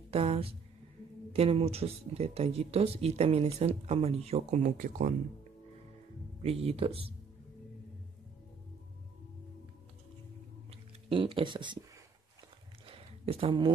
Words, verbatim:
tiene muchos detallitos y también es en amarillo como que con brillitos. Y es así. Está muy